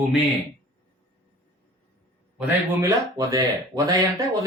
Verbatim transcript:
భూమి. ఉదయ భూమిలో ఉదయ ఉదయ అంటే ఉదయ